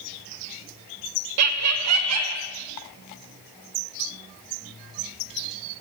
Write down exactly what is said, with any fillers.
(no speech)